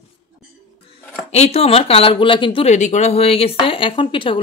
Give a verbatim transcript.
এই তো আমার কালারগুলা কিন্তু রেডি করা হয়ে গেছে। এখন পিঠাগুলো